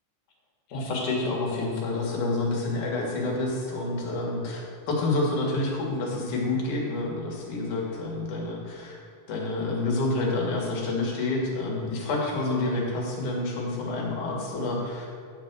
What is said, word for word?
Ja, verstehe ich auch auf jeden Fall, dass du da so 'n bisschen ehrgeiziger bist und, ähm, trotzdem sollst du natürlich gucken, dass es dir gut geht, ne? Dass, wie gesagt, ähm, deine deine, ähm, Gesundheit an erster Stelle steht. Ähm, ich frage dich mal so direkt, hast du denn schon von einem Arzt oder